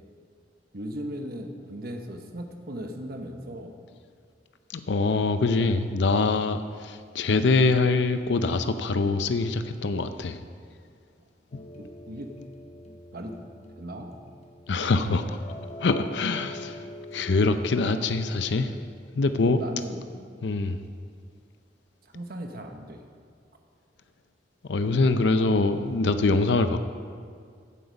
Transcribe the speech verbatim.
요즘에는 군대에서 스마트폰을 쓴다면서. 어, 그지. 나 제대하고 나서 바로 쓰기 시작했던 것 같아. 이게 말이 되나? 그렇긴 하지, 사실. 근데 뭐, 나는 음, 상상이 잘 안 돼. 어, 요새는 그래서 나도 영상을 봐.